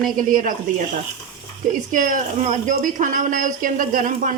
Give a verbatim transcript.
के लिए रख दिया था। तो इसके जो भी खाना बनाया उसके अंदर गर्म पानी